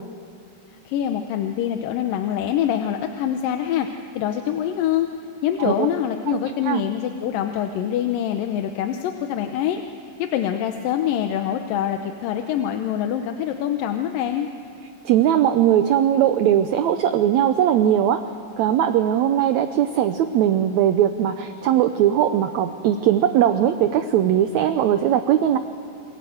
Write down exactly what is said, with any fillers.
Khi mà một thành viên là trở nên lặng lẽ này bạn, hoặc là ít tham gia đó ha, thì đội sẽ chú ý hơn. Nhóm trưởng đó, hoặc là người có kinh nghiệm sẽ chủ động trò chuyện riêng nè để hiểu được cảm xúc của các bạn ấy, giúp là nhận ra sớm nè, rồi hỗ trợ là kịp thời để cho mọi người là luôn cảm thấy được tôn trọng đó bạn. Chính ra mọi người trong đội đều sẽ hỗ trợ với nhau rất là nhiều á. Cảm ơn bạn vì ngày hôm nay đã chia sẻ giúp mình về việc mà trong đội cứu hộ mà có ý kiến bất đồng ấy về cách xử lý sẽ mọi người sẽ giải quyết như nào.